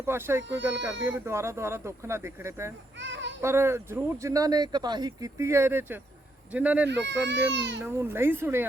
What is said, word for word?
ਪਾਤਸ਼ਾਹ ਇੱਕੋ ਹੀ ਗੱਲ ਕਰਦੀ ਹੈ ਵੀ ਦੁਆਰਾ ਦੁਆਰਾ ਦੁੱਖ ਨਾ ਦੇਖਣੇ ਪੈਣ, ਪਰ ਜ਼ਰੂਰ ਜਿਨ੍ਹਾਂ ਨੇ ਕਤਾਹੀ ਕੀਤੀ ਹੈ ਇਹਦੇ 'ਚ, ਜਿਨ੍ਹਾਂ ਨੇ ਲੋਕਾਂ ਦੇ ਨੂੰ ਨਹੀਂ ਸੁਣਿਆ,